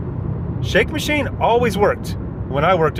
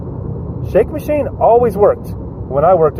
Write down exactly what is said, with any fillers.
Shake Machine always worked when I worked